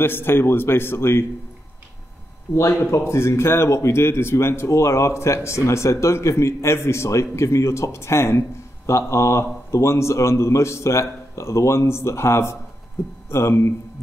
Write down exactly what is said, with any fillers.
This table is basically like the properties in care. What we did is we went to all our architects and I said, don't give me every site, give me your top ten that are the ones that are under the most threat, that are the ones that have um,